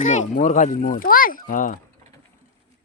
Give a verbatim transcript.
मोर खा दी मोर। हाँ